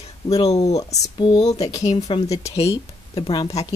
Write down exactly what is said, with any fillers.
little spool that came from the tape, the brown packing